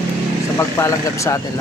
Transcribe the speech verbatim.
sa magpalang gabi sa atin.